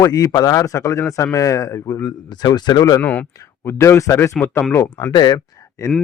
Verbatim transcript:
ఈ పదహారు సకల జన సమ్మె సెలవులను ఉద్యోగ సర్వీస్ మొత్తంలో అంటే ఎన్ని